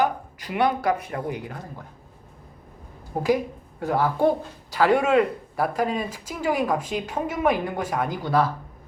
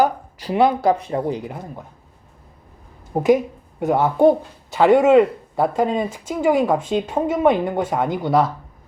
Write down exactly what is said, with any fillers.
중앙값이라고 얘기를 하는 거야. 오케이? 그래서 아, 꼭 자료를 나타내는 특징적인 값이 평균만 있는 것이 아니구나.